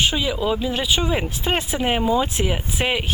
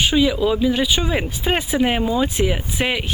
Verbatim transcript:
Обмін речовин. Стрес – це не емоція, це